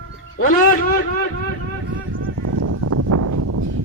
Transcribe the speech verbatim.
उलट